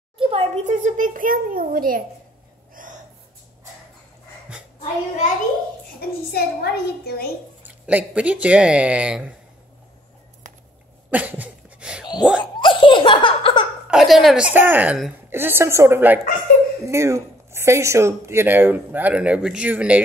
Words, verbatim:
Hey Barbie, there's a big family over there. Are you ready? And she said, what are you doing? Like, what are you doing? What? I don't understand. Is this some sort of like new facial, you know, I don't know, rejuvenation?